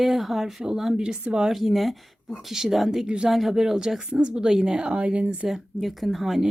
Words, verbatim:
E harfi olan birisi var yine. Bu kişiden de güzel haber alacaksınız. Bu da yine ailenize yakın hane.